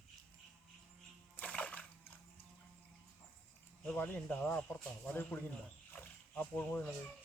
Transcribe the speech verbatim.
അത് വലയുണ്ടോ? അതാ അപ്പുറത്താണ് വലയിൽ കുടുങ്ങിയില്ല. ആ പോകുമ്പോൾ